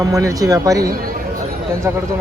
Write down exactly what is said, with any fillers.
मनेरचे व्यापारी त्यांच्याकडे